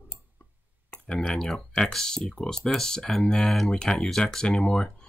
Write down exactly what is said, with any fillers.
And then, you know, x equals this, and then we can't use x anymore.